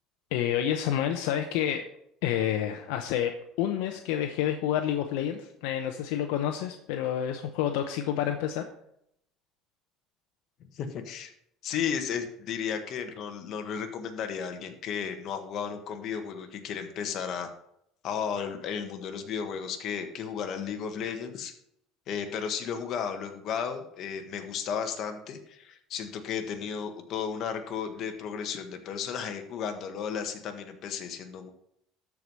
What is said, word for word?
Eh, oye Samuel, ¿sabes que eh, hace un mes que dejé de jugar League of Legends? Eh, no sé si lo conoces, pero es un juego tóxico para empezar. Sí, es- es- diría que no, no le recomendaría a alguien que no ha jugado nunca con videojuego y que quiere empezar a, a- en el mundo de los videojuegos que, que jugar al League of Legends. Eh, pero sí lo he jugado, lo he jugado, eh, me gusta bastante. Siento que he tenido todo un arco de progresión de personaje jugando LOL, así también empecé siendo